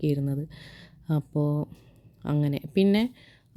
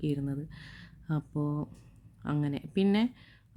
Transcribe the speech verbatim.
നോക്കിയിരുന്നത്. അപ്പോൾ അങ്ങനെ പിന്നെ